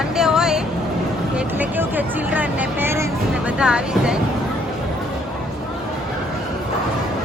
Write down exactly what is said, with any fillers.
Sunday હોય એટલે કેવું કે ચિલ્ડ્રન ને પેરેન્ટ્સ ને બધા આવી જાય.